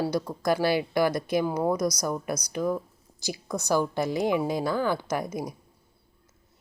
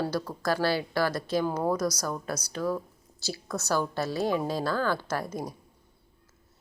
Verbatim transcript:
ಒಂದು ಕುಕ್ಕರ್ನ ಇಟ್ಟು ಅದಕ್ಕೆ ಮೂರು ಸೌಟಷ್ಟು ಚಿಕ್ಕ ಸೌಟಲ್ಲಿ ಎಣ್ಣೆನ ಹಾಕ್ತಾಯಿದ್ದೀನಿ.